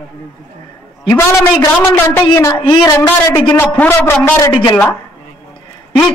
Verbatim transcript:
ఇవాళ మీ గ్రామంలో అంటే ఈ ఈ రంగారెడ్డి జిల్లా పూర్వపు రంగారెడ్డి జిల్లా